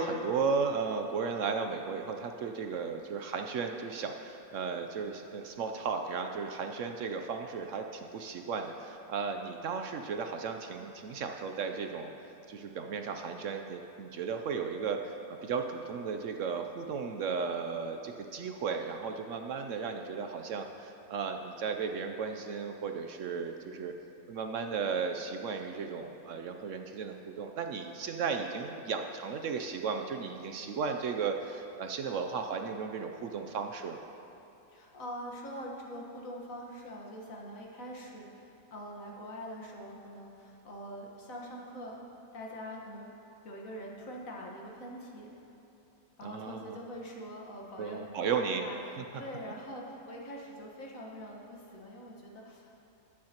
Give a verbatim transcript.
很多呃国人来到美国以后，他对这个就是寒暄，就是小呃就是 small talk， 然后就是寒暄这个方式，他挺不习惯的。呃，你当时觉得好像挺挺享受在这种就是表面上寒暄，你你觉得会有一个比较主动的这个互动的这个机会，然后就慢慢的让你觉得好像呃你在被别人关心，或者是就是慢慢的习惯于这种呃人和人之间的互动。那你现在已经养成了这个习惯吗？就是你已经习惯这个呃新的文化环境中这种互动方式了？呃，说到这个互动方式啊，我就想到一开始，呃，来国外的时候，可能呃，像上课，大家可能有一个人突然打了一个喷嚏，然后同学就啊，会说，呃，保佑说保你。佑你。对，然后我一开始就非常非常的不喜欢，因为我觉得